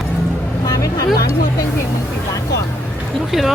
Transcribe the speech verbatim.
มาไม่ทันร้านหัวเป้งเพลงมันปิดร้านก่อนลูกชิ้น